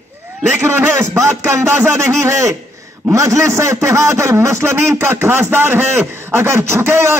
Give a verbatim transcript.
लेकिन उन्हें इस बात का अंदाजा नहीं है मजलिस इत्तेहाद अल मुस्लिमीन का खासदार है, अगर झुकेगा